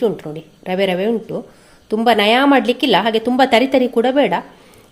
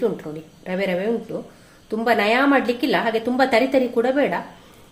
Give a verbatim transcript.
ಉಂಟು ನೋಡಿ, ರವೆ ರವೆ ಉಂಟು. ತುಂಬ ನಯ ಮಾಡಲಿಕ್ಕಿಲ್ಲ, ಹಾಗೆ ತುಂಬ ತರಿ ತರಿ ಕೂಡ ಬೇಡ.